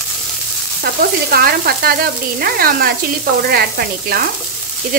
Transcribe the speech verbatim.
Suppose இது காரம் பத்தாது அப்படின்னா நாம சில்லி பவுடர் ஆட் பண்ணிக்கலாம். இது